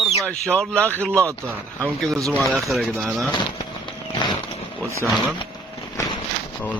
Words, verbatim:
ارفع الشعور لاخر لقطة. حاول كده نزوم على الاخر يا جدعان. ها بص يا عم،